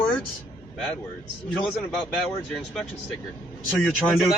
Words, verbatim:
Words? Bad words. It wasn't about bad words, your inspection sticker. So you're trying That's to